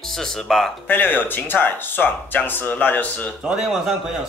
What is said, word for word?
四十八，配料有芹菜、蒜、姜丝、辣椒丝。昨天晚上朋友